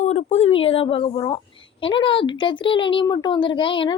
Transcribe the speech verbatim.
ஒரு புது வீடியோ தான் பார்க்க போகிறோம். என்னடா டெத் ரேல நீ மட்டும் வந்திருக்க? என்ன